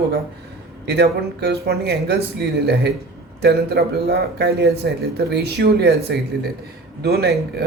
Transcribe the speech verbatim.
बघा इथे आपण करस्पॉन्डिंग अँगल्स लिहिलेले आहेत. त्यानंतर आपल्याला काय लिहायला सांगितले तर रेशिओ लिहायला सांगितलेले आहेत. दोन अँग